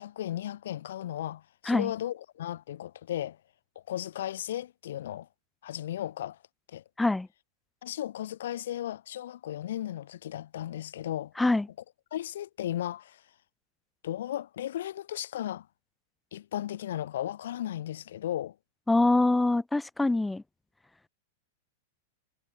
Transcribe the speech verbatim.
ひゃくえん、にひゃくえん買うのは、そはい。れはどうかなっていうことで、お小遣い制っていうのを始めようかって。はい。私、お小遣い制は小学校よねんの時だったんですけど、はい。お小遣い制って今、どれぐらいの年か一般的なのかわからないんですけど、ああ、確かに。